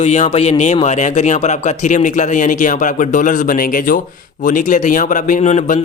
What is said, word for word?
तो यहाँ पर ये नेम आ रहे हैं। अगर यहाँ पर आपका थीरियम निकला था यानी कि यहाँ पर आपके डॉलर्स बनेंगे जो वो निकले थे। यहाँ पर अभी इन्होंने बंदा